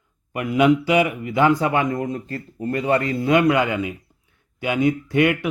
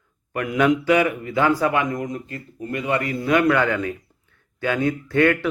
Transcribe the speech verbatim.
पण नंतर विधानसभा निवडणुकीत उमेदवारी न मिळाल्याने त्यांनी थेट